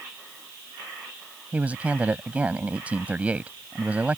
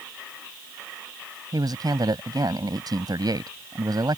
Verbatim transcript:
He was a candidate again in eighteen thirty-eight, and was elected